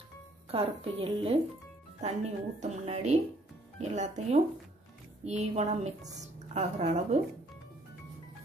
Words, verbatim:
கருப்பு எள்ளு தண்ணி ஊற்ற முன்னாடி எல்லாத்தையும் ஈவனாக மிக்ஸ் ஆகிற அளவு